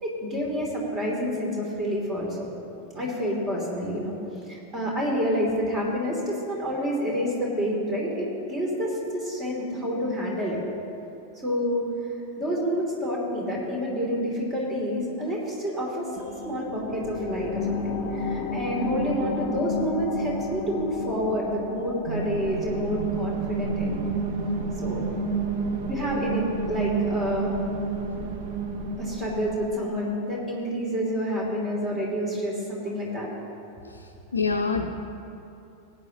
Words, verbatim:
It gave me a surprising sense of relief also. I felt personally, you know. Uh, I realized that happiness does not always erase the pain, right? It gives us the strength how to handle it. So those moments taught me that even during difficulties, life still offers some small pockets of light or something. And holding on to those moments helps me to move forward with more courage and more confident in. So you have any like uh, a struggles with someone that increases your happiness or reduce stress, something like that? Yeah,